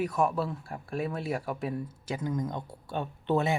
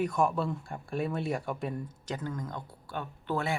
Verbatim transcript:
วิเคราะห์เบิ้งครับก็เลยมาเลือกเอาเป็นเจ็ดหนึ่งหนึ่งเอาเอาตัวแรก